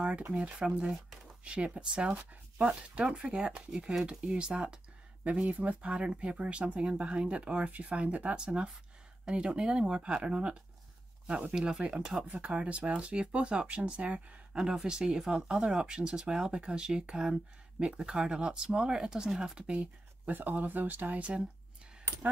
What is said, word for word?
card made from the shape itself. But don't forget, you could use that maybe even with patterned paper or something in behind it, or if you find that that's enough and you don't need any more pattern on it, that would be lovely on top of the card as well. So you have both options there, and obviously you have other options as well, because you can make the card a lot smaller. It doesn't have to be with all of those dies in.